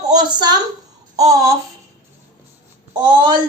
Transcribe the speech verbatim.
or sum of all